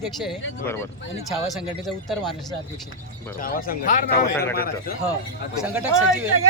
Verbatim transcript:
अध्यक्ष आहे बरोबर आणि छावा संघटनेचा उत्तर महाराष्ट्र अध्यक्ष आहे. छावा संघटना हो संघटक सचिव आहे.